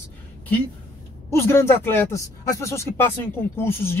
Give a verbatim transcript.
que os grandes atletas, as pessoas que passam em concursos de